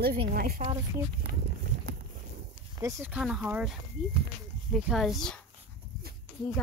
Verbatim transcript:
living life out of here. This is kind of hard because you got